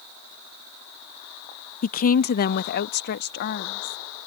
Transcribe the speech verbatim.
He came to them with outstretched arms.